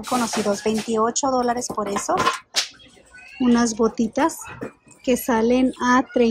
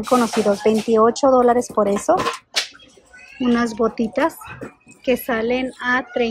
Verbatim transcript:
conocidos, veintiocho dólares por eso. Unas botitas que salen a treinta.